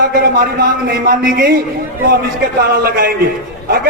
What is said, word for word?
अगर हमारी मांग नहीं मानी गई तो हम इसके ताला लगाएंगे। अगर